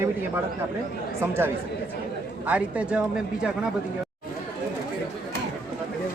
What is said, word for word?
એવી રીતે બાળકને આપણે સમજાવી શકીએ છીએ. આ રીતે જ અમે બીજા ઘણા બધી